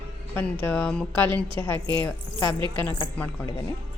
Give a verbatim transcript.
ಒಂದು ಮುಕ್ಕಾಲು ಇಂಚ್ ಹಾಗೆ ಫ್ಯಾಬ್ರಿಕನ್ನು ಕಟ್ ಮಾಡ್ಕೊಂಡಿದ್ದೀನಿ.